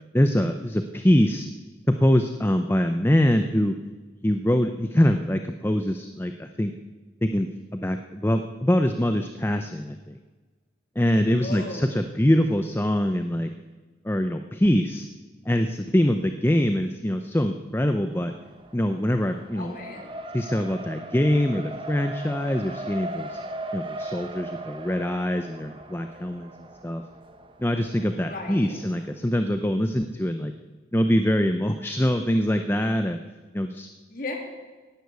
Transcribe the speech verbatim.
there's a there's a piece composed um, by a man who he wrote. He kind of like composes like I think thinking about about about his mother's passing. I think, and it was like such a beautiful song and like or you know piece, and it's the theme of the game, and it's you know it's so incredible. But you know whenever I you know see stuff about that game or the franchise or see any of those you know the soldiers with the red eyes and their black helmets and stuff. You know, I just think of that Right. piece, and like sometimes I'll go and listen to it, and like you know, be very emotional, things like that, or you know, just Yeah.